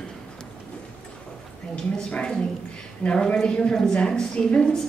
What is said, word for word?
Thank you, Miz Riley. Now we're going to hear from Zach Stevens.